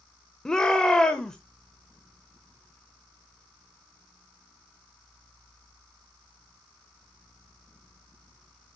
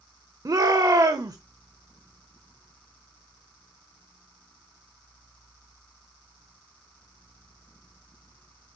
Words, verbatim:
Loose!